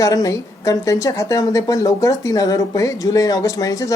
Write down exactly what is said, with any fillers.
कारण नाही, कारण त्यांच्या खात्यामध्ये पण लवकरच तीन हजार रुपये जुलै आणि ऑगस्ट महिन्याचे